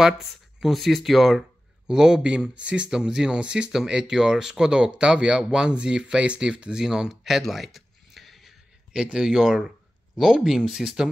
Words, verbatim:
parts consist your low beam system, xenon system at your Skoda Octavia one Z facelift xenon headlight. At your low beam system